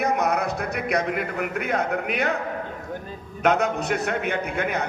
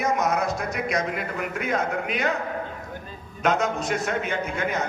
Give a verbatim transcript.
महाराष्ट्राचे कॅबिनेट मंत्री आदरणीय दादा भुसे साहेब या ठिकाणी